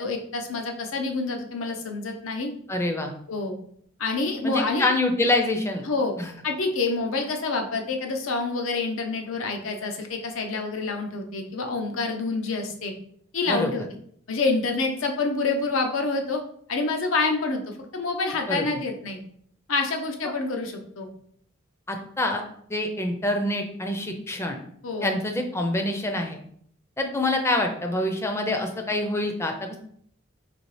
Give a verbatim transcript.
तो एक तास माझा कसा निघून जातो ते मला समजत नाही. अरे वाह! हो. आणि मो म्हणजे आणि छान युटिलायझेशन. हो. हां, ठीक आहे. मोबाईल कसा वापरते, एखादं सॉन्ग वगैरे इंटरनेटवर ऐकायचं असेल, ते एका साइडला वगैरे लावून ठेवते किंवा ओंकार धून जी असते, ती लावून बरोबर. ठेवते. म्हणजे इंटरनेटचा पण पुरेपूर वापर होतो आणि माझा व्यायाम पण होतो. फक्त मोबाईल बरोबर. हाताळण्यात येत नाही. मग अशा गोष्टी आपण करू शकतो. आत्ता जे इंटरनेट आणि शिक्षण हो. यांचं जे कॉम्बिनेशन आहे, त्यात तुम्हाला काय वाटतं भविष्यामध्ये असं काही होईल का? आता कसं